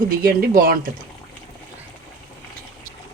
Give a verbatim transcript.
దిగండి, బాగుంటుంది.